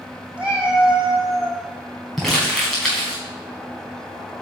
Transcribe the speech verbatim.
(no speech)